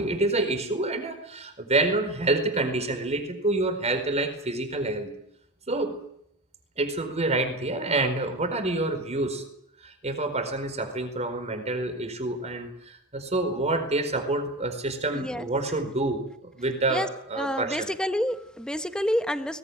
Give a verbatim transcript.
It is a issue and a well-known health condition related to your health, like physical health. So it should be right there. And what are your views if a person is suffering from a mental issue, and uh, so what their support uh, system what Yes. should do with the Yes, uh, uh, person? basically, basically understand